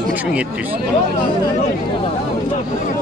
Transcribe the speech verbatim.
üç bin yedi yüz.